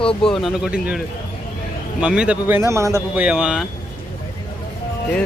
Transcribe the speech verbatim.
ఓబో నన్ను కొట్టింది చూడు. మమ్మీ తప్పిపోయిందా మనం తప్పిపోయామా?